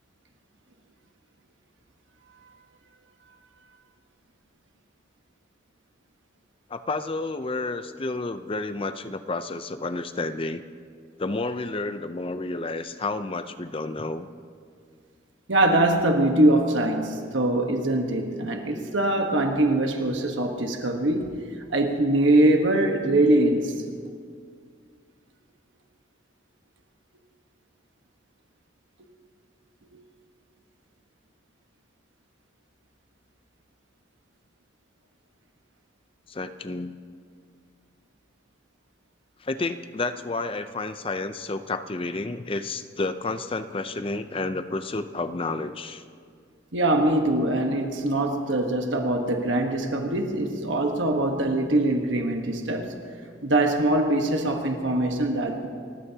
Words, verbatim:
A puzzle we're still very much in the process of understanding. The more we learn, the more we realize how much we don't know. Yeah, that's the beauty of science, though, isn't it? And it's a continuous process of discovery. It never really ends. Second, I think that's why I find science so captivating. It's the constant questioning and the pursuit of knowledge. Yeah, me too. And it's not the- just about the grand discoveries, it's also about the little incremental steps, the small pieces of information that